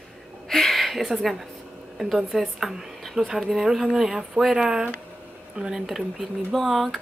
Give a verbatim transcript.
esas ganas. Entonces um, los jardineros andan allá afuera, van a interrumpir mi vlog.